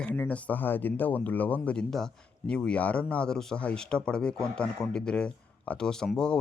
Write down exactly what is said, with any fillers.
ಹಣ್ಣಿನ ಸಹಾಯದಿಂದ, ಒಂದು ಲವಂಗದಿಂದ ನೀವು ಯಾರನ್ನಾದರೂ ಸಹ ಇಷ್ಟಪಡಬೇಕು ಅಂತ ಅಂದ್ಕೊಂಡಿದ್ರೆ ಅಥವಾ ಸಂಭೋಗ